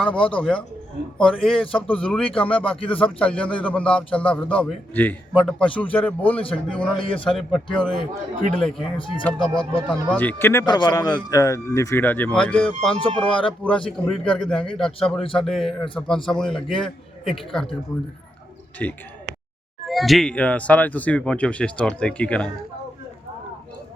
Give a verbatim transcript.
बहुत हो गया और ये सब तो जरूरी काम है, बाकी तो सब चल जाता जो बंदा आप चलता फिरता हो जी, बट पशु बेचारे बोल नहीं सकते, उन्होंने ये सारे पट्टे और फीड लेके हैं, इसलिए सब का बहुत बहुत धन्यवाद जी। कितने परिवारों का फीड आज आज पाँच सौ परिवार है, पूरा असीं कंप्लीट करके देंगे। डॉक्टर साहब और साडे सरपंच साहब ने लगे एक एक घर तक पहुँचते। ठीक है जी सर, आज तुसीं भी पहुंचे विशेष तौर पर की करें?